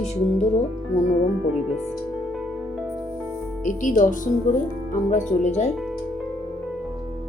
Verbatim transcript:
সুন্দর ও মনোরম পরিবেশ। এটি দর্শন করে আমরা চলে যাই